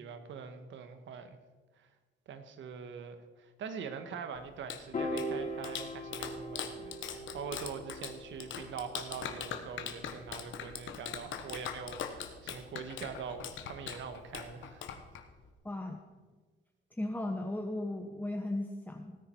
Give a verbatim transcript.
对吧？不能不能换，但是但是也能开吧，你短时间内开开还是没什么问题。包括说我之前去冰岛环岛年的时候，也是拿着国内驾照，我也没有什么国际驾照，他们也让我开。哇，挺好的，我我我也很想。